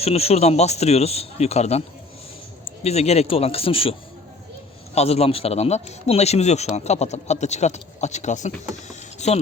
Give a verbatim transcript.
Şunu şuradan bastırıyoruz yukarıdan. Bize gerekli olan kısım şu. Hazırlamışlar adamlar. Bununla işimiz yok şu an. Kapatalım. Hatta çıkartıp açık kalsın. Sonra